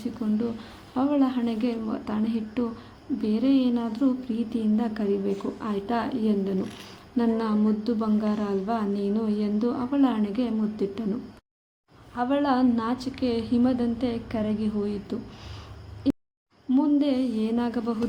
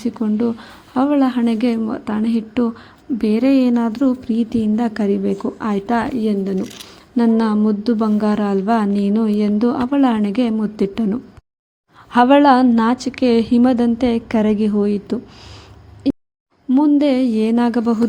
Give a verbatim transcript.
ಿಕೊಂಡು ಅವಳ ಹಣೆಗೆ ತಾನು ಇಟ್ಟು ಬೇರೆ ಏನಾದರೂ ಪ್ರೀತಿಯಿಂದ ಕರಿಬೇಕು ಆಯಿತಾ ಎಂದನು. ನನ್ನ ಮುದ್ದು ಬಂಗಾರ ಅಲ್ವಾ ನೀನು ಎಂದು ಅವಳ ಹಣೆಗೆ ಮುತ್ತಿಟ್ಟನು. ಅವಳ ನಾಚಿಕೆ ಹಿಮದಂತೆ ಕರಗಿ ಹೋಯಿತು. ಮುಂದೆ ಏನಾಗಬಹುದು